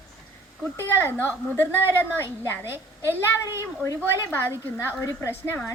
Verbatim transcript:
കുട്ടികളെന്നോ മുതിർന്നവരെന്നോ ഇല്ലാതെ എല്ലാവരെയും ഒരുപോലെ ബാധിക്കുന്ന ഒരു പ്രശ്നമാണ്